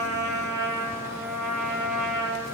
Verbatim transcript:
(no speech)